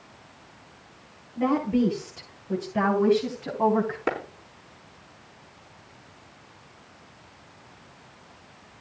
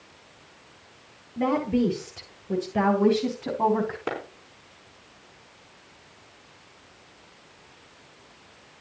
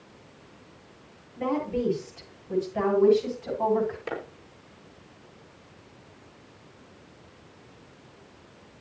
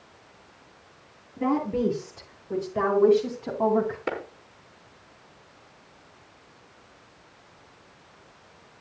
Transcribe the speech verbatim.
That beast which thou wishest to overcome,